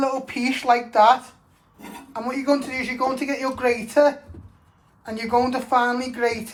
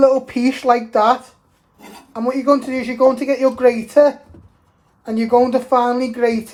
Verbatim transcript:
little piece like that, and what you're going to do is you're going to get your grater and you're going to finely grate